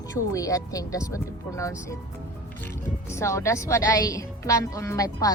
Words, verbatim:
chewy, I think that's what you pronounce it. So that's what I plant on my pot.